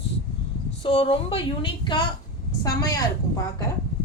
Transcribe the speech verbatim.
So ரொம்ப யூனிக்காக செமையாக இருக்கும் பார்க்க.